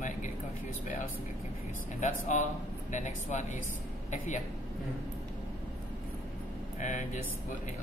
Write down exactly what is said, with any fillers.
Might get confused, but I also get confused. And that's all. The next one is F E. Mm. And just put a